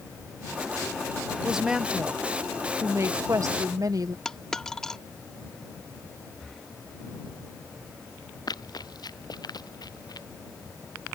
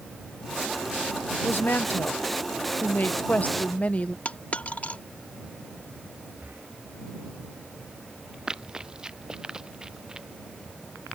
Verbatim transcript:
was Manto, who made quests through many